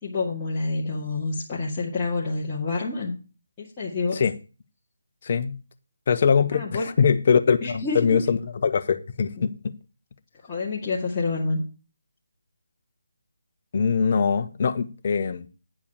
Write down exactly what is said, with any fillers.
Tipo como la de los, para hacer trago, lo de los barman. ¿Esa decís vos? Sí, sí. Para eso la compré. Ah, bueno. Pero terminó, terminó usando para café. Jodeme que ibas a ser barman. No, no. eh,